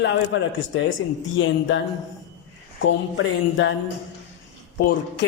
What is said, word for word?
clave para que ustedes entiendan, comprendan por qué